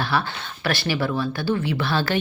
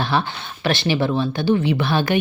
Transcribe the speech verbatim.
ಪ್ರಶ್ನೆ ಬರುವಂಥದ್ದು ವಿಭಾಗ